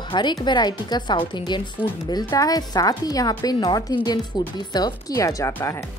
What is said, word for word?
हर एक वैरायटी का south Indian food मिलता है, साथ ही यहाँ पे नॉर्थ इंडियन फूड भी सर्व किया जाता है।